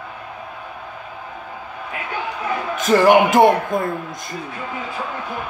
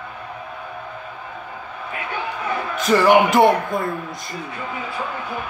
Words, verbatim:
Sir, I'm done playing with you.